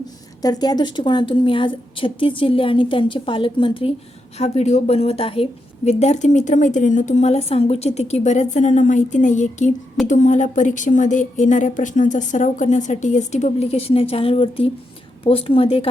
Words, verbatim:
तर त्या दृष्टिकोनातून मी आज छत्तीस जिल्हे आणि त्यांचे पालकमंत्री हा व्हिडिओ बनवत आहे। विद्यार्थी मित्रमैत्रिणींनो, तुम्हाला सांगू इच्छिते की बऱ्याच जणांना माहिती नाही आहे की मी तुम्हाला परीक्षेमध्ये येणाऱ्या प्रश्नांचा सराव करण्यासाठी एस डी पब्लिकेशन या चॅनलवरती पोस्टमध्ये